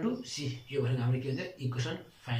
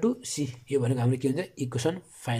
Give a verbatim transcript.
two C, यो भनेको हाम्रो के हुन्छ इक्वेसन फाइनल